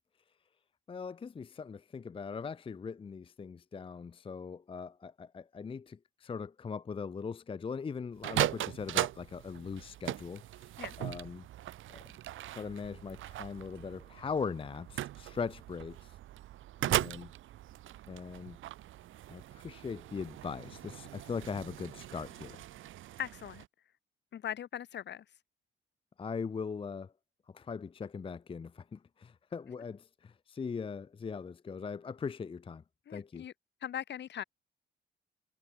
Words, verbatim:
Well, it gives me something to think about. I've actually written these things down, so uh, I, I I I need to sort of come up with a little schedule, and even I like what you said about like a, a loose schedule. Yeah. Um, try to manage my time a little better. Power naps, stretch breaks, and, and I appreciate the advice. This I feel like I have a good start here. Excellent. I'm glad to have been of service. I will. Uh, I'll probably be checking back in if I and see uh, see how this goes. I, I appreciate your time. Yeah, Thank you. you come back anytime.